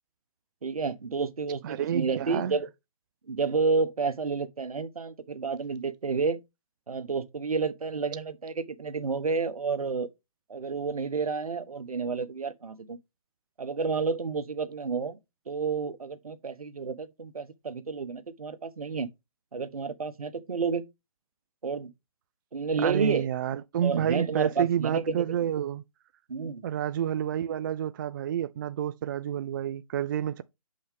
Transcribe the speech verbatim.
ठीक है? दोस्ती-वोस्ती अरे कुछ नहीं रहती। यार। जब जब पैसा ले लेता है ना इंसान, तो फिर बाद में देते हुए अ, दोस्त को भी ये लगता है लगने लगता है कि कितने दिन हो गए, और अगर वो नहीं दे रहा है, और देने वाले को भी यार कहाँ से दूँ? अब अगर मान लो तुम मुसीबत में हो, तो अगर तुम्हें पैसे की ज़रूरत है, तो तुम पैसे तभी तो लोगे ना जब तुम्हारे पास नहीं है। अगर तुम्हारे पास है तो क्यों लोगे? और तुमने ले अरे लिए, यार तुम और भाई है तुम्हारे पैसे पास, की है नहीं बात कहीं कर पे। रहे हो। हुँ। राजू हलवाई वाला जो था भाई, अपना दोस्त राजू हलवाई कर्जे में